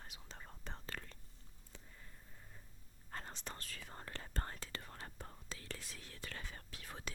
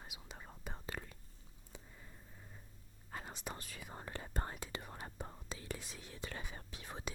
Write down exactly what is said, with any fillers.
raison d'avoir peur de lui. À l'instant suivant, le lapin était devant la porte et il essayait de la faire pivoter